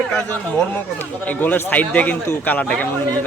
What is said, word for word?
কাজের মর্ম কত, এই গোলের সাইড দিয়ে কিন্তু কালারটা কেমন